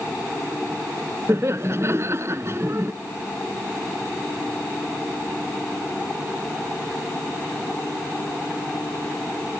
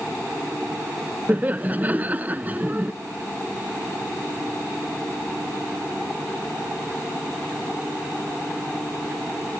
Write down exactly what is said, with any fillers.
(no speech)